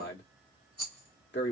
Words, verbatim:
Very